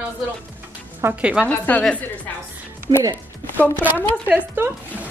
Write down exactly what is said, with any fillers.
Ok, vamos a ver. Mire, compramos esto